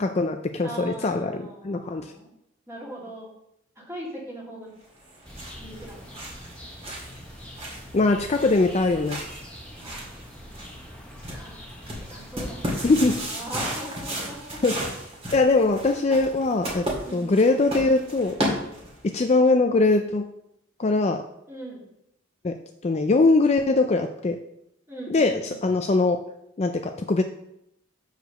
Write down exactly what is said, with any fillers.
高くなって競争率上がるみたいな感じ。なるほど。高い席の方が人気なんですか？まあ近くで見たいよね。いやでも私は、えっと、グレードで言うと一番上のグレードから、うん、えっとねよんグレードくらいあって、うん、であのそのなんていうか特別